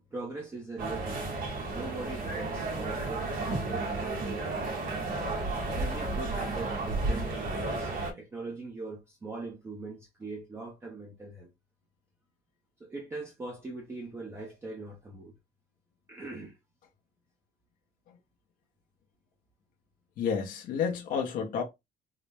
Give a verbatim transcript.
Progress is a real thing. Nobody writes every good habit is just progress. Acknowledging your small improvements create long-term mental health. So it turns positivity into a lifestyle, not a mood. Yes, let's also talk